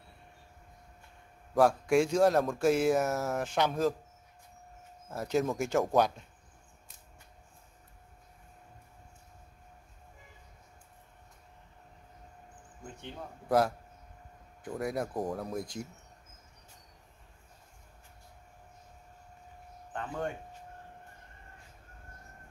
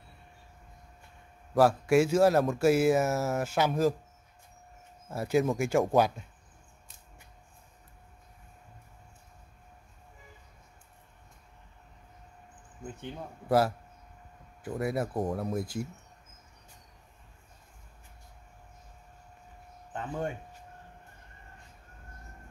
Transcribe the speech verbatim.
Vâng, kế giữa là một cây uh, sam hương à, trên một cái chậu quạt này. mười chín ạ. Vâng. Chỗ đấy là cổ là mười chín. tám mươi.